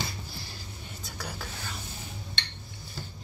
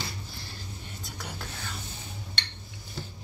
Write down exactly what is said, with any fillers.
It's a good girl.